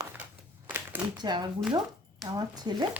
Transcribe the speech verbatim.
এই চাগুলো আমার ছেলে